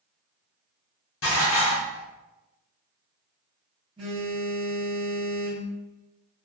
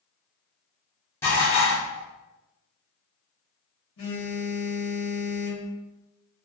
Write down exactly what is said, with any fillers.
(no speech)